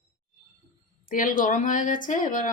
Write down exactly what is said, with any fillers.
তেল গরম হয়ে গেছে, এবার